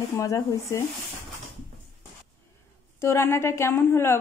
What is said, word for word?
অনেক মজা হয়েছে। তো রান্নাটা কেমন হলো